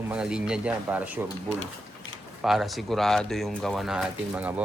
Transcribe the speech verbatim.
mga linya dyan para sure bull. Para sigurado yung gawa natin mga boss.